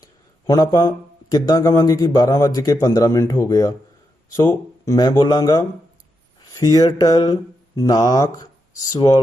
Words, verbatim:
ਹੁਣ ਆਪਾਂ ਕਿੱਦਾਂ ਕਵਾਂਗੇ ਕਿ ਬਾਰਾਂ ਵੱਜ ਕੇ ਪੰਦਰਾਂ ਮਿੰਟ ਹੋ ਗਿਆ। ਸੋ ਮੈਂ ਬੋਲਾਂਗਾ ਫੀਅਰਟਲ ਨਾਕ ਸਵੋਲ